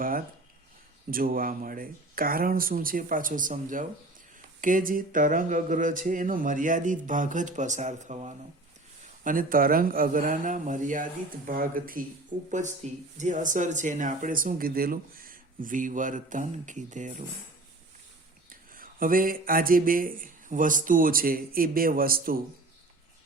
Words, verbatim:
વાત જોવા મળે. કારણ શું છે પાછો સમજાવો કે જે તરંગ અગ્ર છે એનો મર્યાદિત ભાગ જ પસાર થવાનો અને તરંગ અગ્રના મર્યાદિત ભાગથી ઉપજતી જે અસર છે એને આપણે શું કીધેલું? વિવર્તન કીધેલું. હવે આ જે બે વસ્તુઓ છે એ બે વસ્તુ